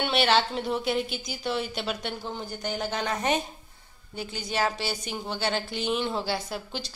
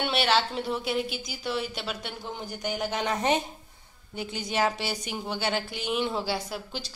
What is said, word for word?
मैं रात में धो के रखी थी, तो इतने बर्तन को मुझे तय लगाना है। देख लीजिए यहाँ पे सिंक वगैरह क्लीन हो गया सब कुछ।